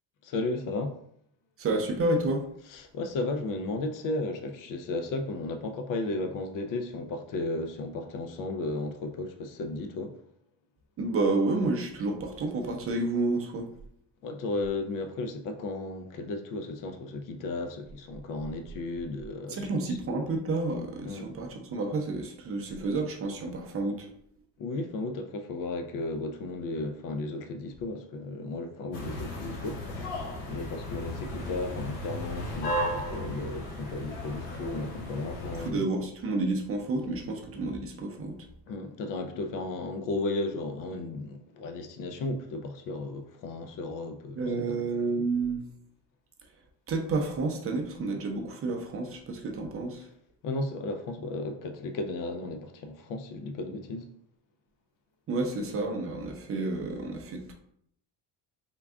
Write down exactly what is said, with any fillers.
Salut, ça va? Ça va super et toi? Ouais, ça va, je me demandais, tu sais, euh, je réfléchissais à ça, comme on n'a pas encore parlé des vacances d'été, si on partait, euh, si on partait ensemble euh, entre potes, je sais pas si ça te dit, toi. Bah ouais, moi je suis toujours partant pour partir avec vous en soi. Ouais, t'aurais- mais après, je sais pas quand, quelle date tout, parce que tu sais, entre ceux qui taffent, ceux qui sont encore en études. euh, C'est vrai que là on s'y prend un peu tard euh, si on hmm. part ensemble. Après c'est c'est tout- c'est faisable je pense si on part fin août. Oui, fin août, après, faut voir avec euh, bah, tout le monde, les, enfin, les autres les dispo, parce que euh, moi, fin août, je suis dispo. Mais parce que là, c'est qui taffent, on est quarante, on est pas trop, ils sont pas dispo, dispo, on n'a pas l'argent. Faudrait voir si tout le monde est dispo en fin août, mais je pense que tout le monde est dispo fin août. Hum, Toi, t'aimerais plutôt faire un, un gros voyage, genre vraiment une vraie destination, ou plutôt partir euh, France, Europe, euh, je sais pas. Euh... Peut-être pas France cette année parce qu'on a déjà beaucoup fait la France, je sais pas ce que t'en penses. Ouais, non, c'est vrai, la France, bah, quatre- les quatre dernières années, on est parti en France, si je dis pas de bêtises. Ouais c'est ça, on a, on a fait, euh, on a fait